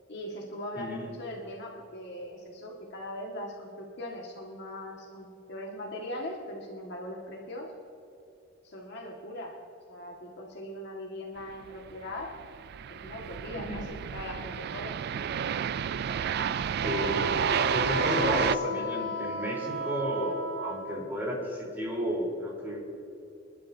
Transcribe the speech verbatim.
Y se estuvo hablando mucho del tema porque es eso, que cada vez las construcciones son más, con peores materiales, pero sin embargo los precios son una locura. O sea, aquí conseguir una vivienda en propiedad es una utopía casi para la gente joven. También en, en México, aunque el poder adquisitivo creo que